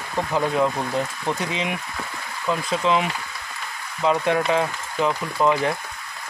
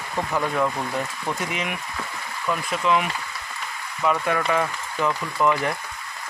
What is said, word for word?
খুব ভালো জবা ফুল দেয়। প্রতিদিন কমসে কম বারো তেরোটা জবা ফুল পাওয়া যায়।